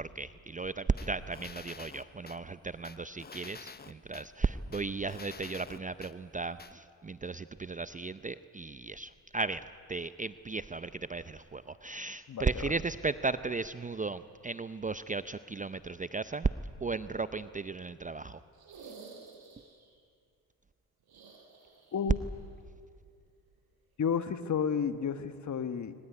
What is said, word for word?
por qué. Y luego ta también lo digo yo. Bueno, vamos alternando si quieres, mientras voy haciéndote yo la primera pregunta, mientras así tú piensas la siguiente, y eso. A ver, te empiezo a ver qué te parece el juego. Vale, ¿prefieres despertarte desnudo en un bosque a ocho kilómetros de casa o en ropa interior en el trabajo? Uh, yo sí soy, yo sí soy